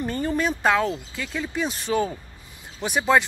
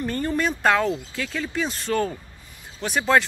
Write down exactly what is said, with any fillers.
caminho mental, o que que ele pensou. Você pode